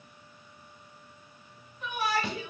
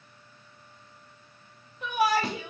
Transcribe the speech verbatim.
How are you?